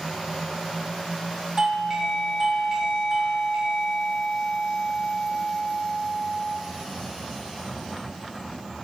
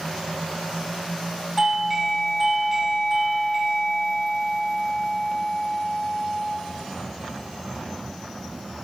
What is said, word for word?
(no speech)